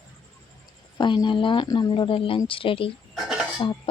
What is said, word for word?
ஃபைனலாக நம்மளோட lunch ready. சாப்பாடு